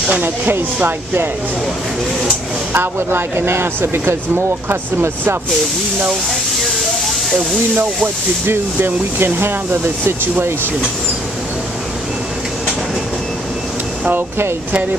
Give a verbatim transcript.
in a case like that? I would like an answer, because more customers suffer. If we know, if we know what to do, then we can handle the situation. Okay, Teddy.